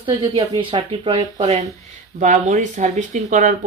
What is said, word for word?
যদি আপনি সারটি প্রয়োগ করেন বা মরিচ হারভেস্টিং করার